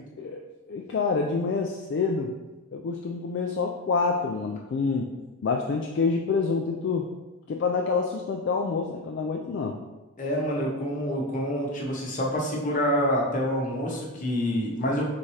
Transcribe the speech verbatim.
Cara, de manhã cedo eu costumo comer só quatro, mano, com bastante queijo e presunto e tudo. Porque pra dar aquela sustância até o almoço, né? Que eu não aguento não. É, mano, eu como, eu como, tipo assim, só pra segurar até o almoço, que... Mas eu